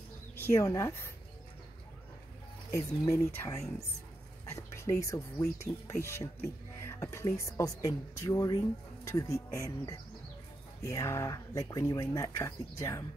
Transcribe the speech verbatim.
Here on earth, is many times a place of waiting patiently, a place of enduring to the end. Yeah, like when you were in that traffic jam.